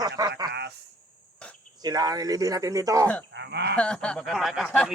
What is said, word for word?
Napakatakas. Sila ang ilibing natin dito. Tama. Napakatakas.